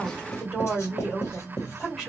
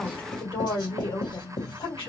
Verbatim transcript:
The door reopened. Punctually!